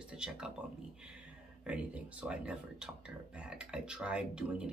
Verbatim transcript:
to check up on me or anything. So I never talked to her back. I tried doing an